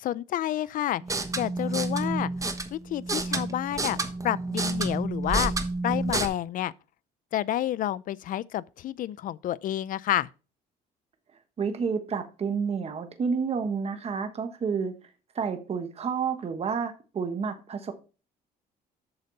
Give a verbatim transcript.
สนใจค่ะอยากจะรู้ว่าวิธีที่ชาวบ้านน่ะปรับดินเหนียวหรือว่าไล่แมลงเนี่ยจะได้ลองไปใช้กับที่ดินของตัวเองอะค่ะวิธีปรับดินเหนียวที่นิยมนะคะก็คือใส่ปุ๋ยคอกหรือว่าปุ๋ยหมักผสม